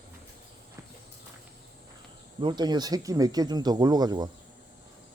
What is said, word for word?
눈땡이에 새끼 몇 개 좀 더 걸러 가져가.